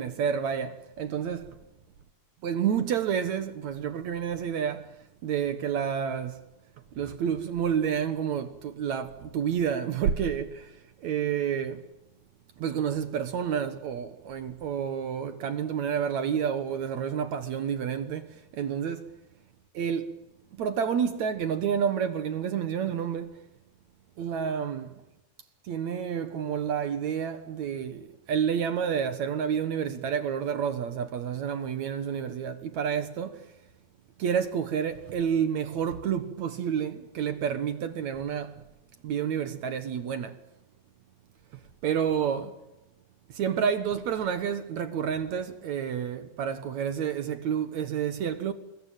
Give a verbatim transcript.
ser, vaya. Entonces, pues muchas veces, pues yo creo que viene esa idea de que las, los clubs moldean como tu, la, tu vida, porque eh, pues conoces personas o, o, en, o cambian tu manera de ver la vida o desarrollas una pasión diferente. Entonces, el protagonista, que no tiene nombre porque nunca se menciona su nombre, la, tiene como la idea de... Él le llama de hacer una vida universitaria color de rosa, o sea, pasársela muy bien en su universidad. Y para esto quiere escoger el mejor club posible que le permita tener una vida universitaria así buena. Pero siempre hay dos personajes recurrentes eh, para escoger ese, ese club, ese sí, el club.